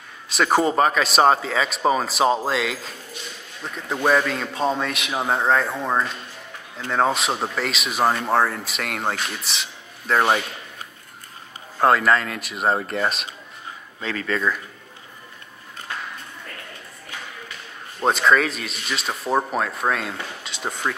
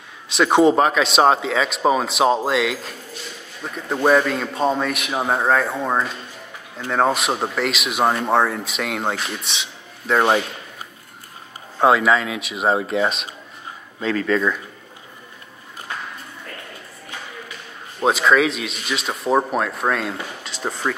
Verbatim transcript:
It's a cool buck I saw at the expo in Salt Lake. Look at the webbing and palmation on that right horn. And then also the bases on him are insane. Like it's, they're like probably nine inches, I would guess. Maybe bigger. What's crazy is it's just a four point frame. Just a freaking